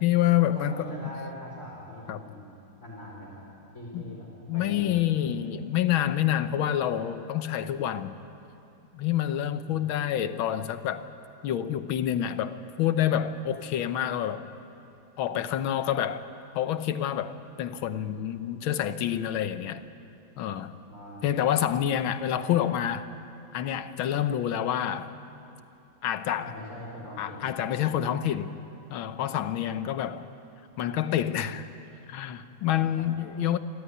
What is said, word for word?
พี่ว่าแบบมันก็ ครับไม่ไม่นานไม่นานเพราะว่าเราต้องใช้ทุกวันพี่มันเริ่มพูดได้ตอนสักแบบอยู่อยู่ปีหนึ่งอ่ะแบบพูดได้แบบโอเคมากแล้วแบบออกไปข้างนอกก็แบบเขาก็คิดว่าแบบเป็นคนเชื้อสายจีนอะไรอย่างเงี้ยเออเพียงแต่ว่าสำเนียงอ่ะเวลาพูดออกมาอันเนี้ยจะเริ่มรู้แล้วว่าอาจจะอาอาจจะไม่ใช่คนท้องถิ่นเออเพราะสำเนียงก็แบบมันก็ติดมันยก